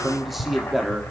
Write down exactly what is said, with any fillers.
going to see it better